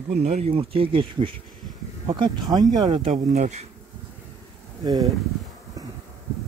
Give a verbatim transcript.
Bunlar yumurtaya geçmiş. Fakat hangi arada bunlar e,